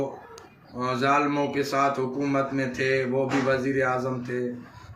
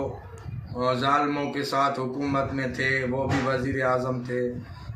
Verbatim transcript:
जालिमों के साथ हुकूमत में थे, वो भी वज़ीर आज़म थे।